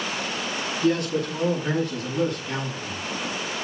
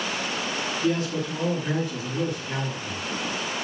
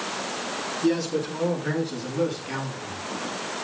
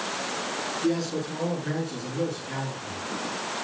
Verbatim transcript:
Yes, but to all appearances, it looks calico.